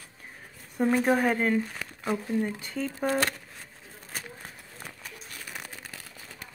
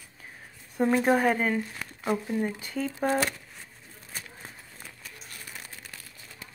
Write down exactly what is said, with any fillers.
So let me go ahead and open the tape up.